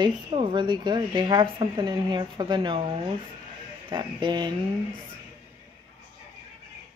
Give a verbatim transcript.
They feel really good. They have something in here for the nose that bends.